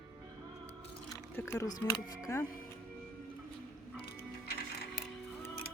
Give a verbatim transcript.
Taka rozmiarówka.